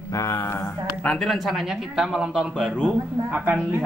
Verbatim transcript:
Nah, nanti rencananya kita malam tahun baru akan lihat